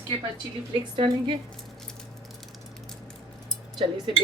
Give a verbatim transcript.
इसके बाद chilli flakes डालेंगे। चलिए इसे